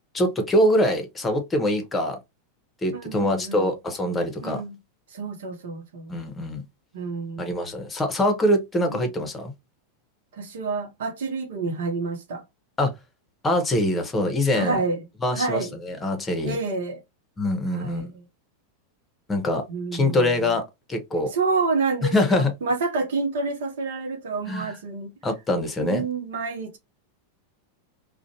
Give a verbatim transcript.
ちょっと今日ぐらいサボってもいいかって言って友達うんと遊んだりとか、うんうん。そうそうそうそうんう。うん、ありましたね。サ、サークルってなんか入ってました？私はアーチェリー部に入りました。あ、アーチェリーだ、そうだ。以前、はい、回しはい。ましたね、アーチェえリー。え、うんうんうん。はい。なんか、う筋トレん。が結構 そうなんです。まさか筋トレさせられるとは思わずに。あったんですよね。うん、毎日